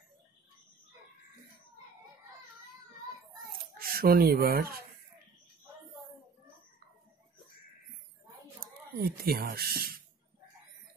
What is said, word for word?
শনিবার ইতিহাস।